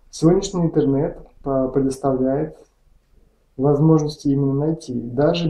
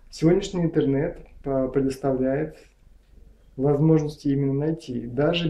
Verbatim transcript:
Сегодняшний интернет предоставляет возможности именно найти даже